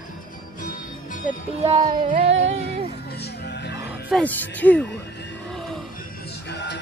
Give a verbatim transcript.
The B I A Phase two.